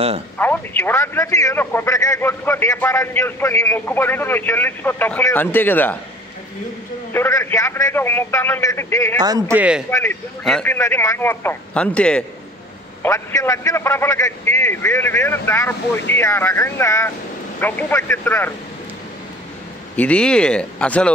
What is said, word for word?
అవును, శివరాత్రి అయితే ఏదో కొబ్బరికాయ కొట్టుకో, దీపారాధన చేసుకో, నీ మొక్కుబడి నువ్వు చెల్లించుకో, తప్పులేదు. అంతే కదా. చూడగానే చేతనైతే ఒక ముద్దాన్నం పెట్టి అంతే చెప్పింది, అది మానవత్వం. అంతే. లక్ష లక్షల ప్రభలు కట్టి వేలు వేలు దారపోసి ఆ రకంగా గబ్బు పట్టిస్తున్నారు. ఇది అసలు